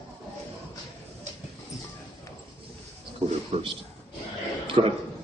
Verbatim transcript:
Let's go there first. Go ahead.